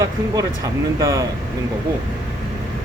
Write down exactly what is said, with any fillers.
큰 거를 잡는다는 거고,